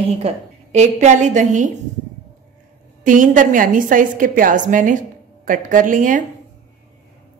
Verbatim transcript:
दही का एक प्याली दही, तीन दरमियानी साइज के प्याज मैंने कट कर लिए हैं,